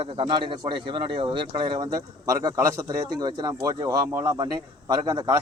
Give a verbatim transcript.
கண்ணாடியில் கூடிய சிவனுடைய உயிர்கலையில் வந்து மறுக்க கலசத்தில் ஏற்றி இங்கே வச்சு நான் போச்சு ஹோமம்லாம் பண்ணி மறுக்க அந்த கலச